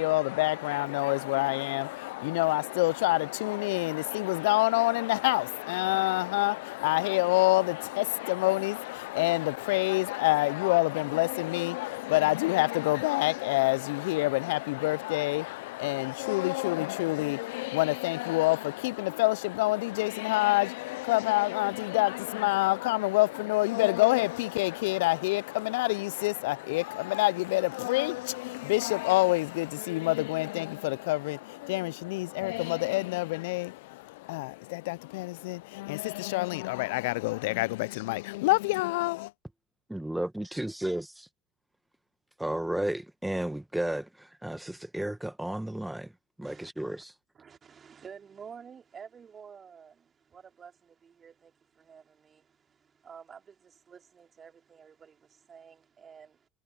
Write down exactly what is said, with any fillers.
All the background noise where I am. You know, I still try to tune in to see what's going on in the house. Uh-huh. I hear all the testimonies and the praise. Uh, you all have been blessing me, but I do have to go back as you hear, but happy birthday. And truly, truly, truly want to thank you all for keeping the fellowship going. D. Jason Hodge, Clubhouse Auntie, Doctor Smile, Commonwealth Preneur. You better go ahead, P K Kid. I hear it coming out of you, sis. I hear it coming out. You better preach. Bishop, always good to see you. Mother Gwen, thank you for the covering. Darren, Shanice, Erica, Mother Edna, Renee. Uh, is that Doctor Patterson? And Sister Charlene. All right, I got to go there. I got to go back to the mic. Love y'all. Love you too, sis. All right. And we got uh, Sister Erica on the line. Mike is yours. Good morning, everyone. What a blessing to be here. Thank you for having me. Um, I've been just listening to everything everybody was saying, and